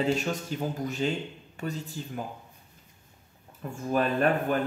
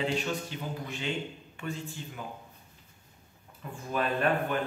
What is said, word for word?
des choses qui vont bouger positivement. Voilà, voilà.